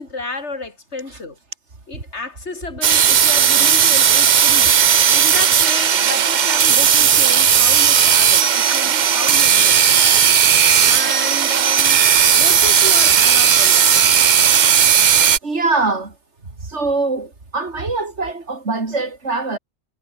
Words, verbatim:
rare or expensive. It accessible if you are willing to, it's free. In that way, budget travel doesn't change how you travel, it changes how you live. And um, what is your alarm on that? Yeah. So, on my aspect of budget travel,